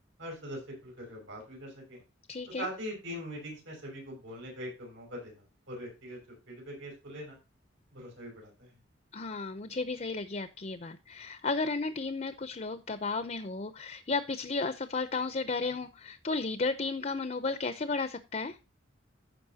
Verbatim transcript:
हर सदस्य खुलकर बात भी कर सकें। तो ठीक है। साथ ही टीम मीटिंग्स में सभी को बोलने का एक मौका देना और व्यक्तिगत जो फीडबैक है इसको लेना भरोसा भी बढ़ाता है। हाँ, मुझे भी सही लगी आपकी ये बात। अगर है ना टीम में कुछ लोग दबाव में हो या पिछली असफलताओं से डरे हों, तो लीडर टीम का मनोबल कैसे बढ़ा सकता है?